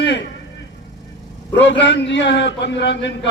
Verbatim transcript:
Programme दिया है पंद्रह दिन का।